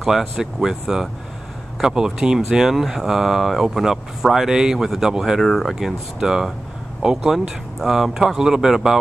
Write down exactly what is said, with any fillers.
Classic with a couple of teams in. Uh, open up Friday with a doubleheader against uh, Oakland. Um, talk a little bit about